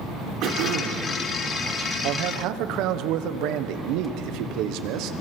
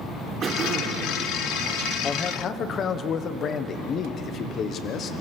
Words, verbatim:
I'll have half a crown's worth of brandy. Neat, if you please, miss.